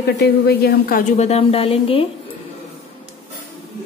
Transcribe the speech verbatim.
कटे हुए ये हम काजू बादाम डालेंगे।